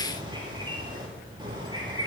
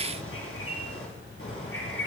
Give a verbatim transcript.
(no speech)